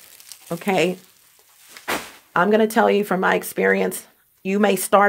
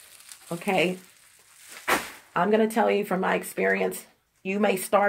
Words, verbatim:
Okay? I'm going to tell you from my experience, you may start